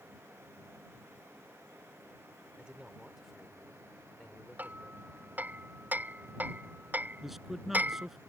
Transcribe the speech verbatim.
I did not want to frighten him, and he looked at her. This could not so